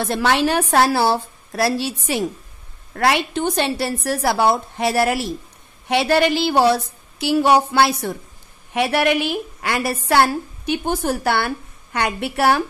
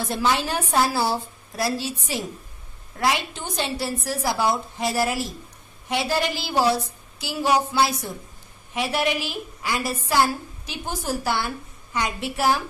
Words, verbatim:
was a minor son of Ranjit Singh. Write two sentences about Hyder Ali. Hyder Ali was king of Mysore. Hyder Ali and his son Tipu Sultan had become